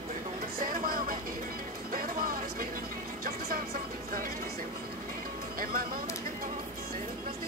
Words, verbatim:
We're going to sail while we're here, where the water's clear, just as some things does to the sea. And my mother can walk, sail